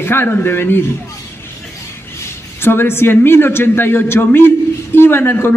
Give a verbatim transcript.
dejaron de venir. Sobre cien mil, ochenta y ocho mil iban al conurbano.